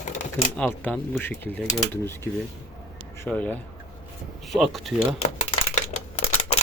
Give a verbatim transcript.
Bakın alttan bu şekilde gördüğünüz gibi şöyle su akıtıyor.